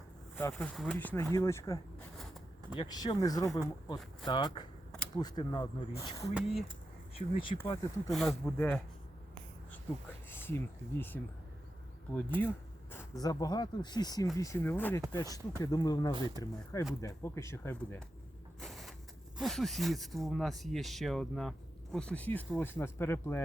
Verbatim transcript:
Також дворічна гілочка. Якщо ми зробимо отак, пустимо на одну річку її, щоб не чіпати, тут у нас буде штук сім-вісім плодів. Забагато, всі сім-вісім не вродять, п'ять штук, я думаю, вона витримає. Хай буде, поки що хай буде. По сусідству у нас є ще одна. По сусідству ось у нас переплет.